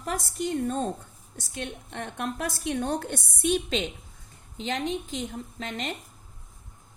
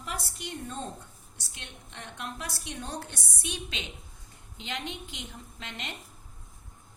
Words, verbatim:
compass की नोक scale compass की नोक इस सी पे, यानी कि हम मैंने